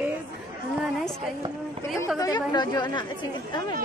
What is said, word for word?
Ano, nice kayo. Kayo ka ba? Sige.